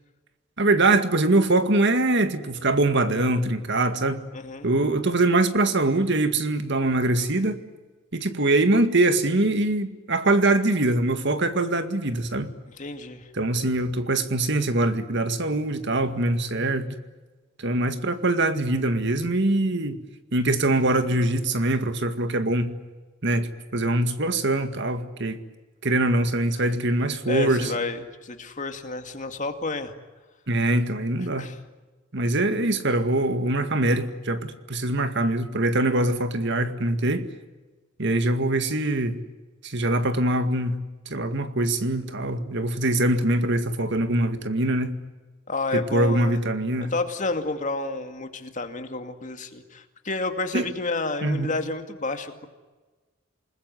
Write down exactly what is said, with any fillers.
Na verdade, tipo assim, o meu foco não é, tipo, ficar bombadão, trincado, sabe? Uhum. Eu, eu tô fazendo mais pra saúde, aí eu preciso dar uma emagrecida e, tipo, e aí manter, assim, e a qualidade de vida. O meu foco é a qualidade de vida, sabe? Entendi. Então, assim, eu tô com essa consciência agora de cuidar da saúde e tal, comendo certo. Então, é mais pra qualidade de vida mesmo e em questão agora do jiu-jitsu também, o professor falou que é bom, né, tipo, fazer uma musculação e tal, porque, querendo ou não, também você vai adquirindo mais É, você força. vai precisar de força, né? Senão só apanha. É, então, aí não dá. Mas é, é isso, cara. Eu vou, vou marcar médico. Já pre- preciso marcar mesmo. Aproveitar o negócio da falta de ar que eu comentei. E aí já vou ver se, se já dá pra tomar algum, sei lá, alguma coisa assim e tal. Já vou fazer exame também pra ver se tá faltando alguma vitamina, né? Ah, é Repor bom, alguma né? Eu vitamina. tava precisando comprar um multivitamínico, alguma coisa assim. Porque eu percebi que minha imunidade é muito baixa, pô.